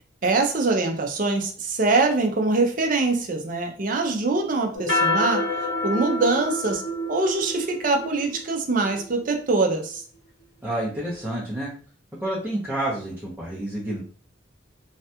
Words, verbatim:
Essas orientações servem como referências, né, e ajudam a pressionar por mudanças ou justificar políticas mais protetoras. Ah, interessante, né? Agora, tem casos em que um país ign-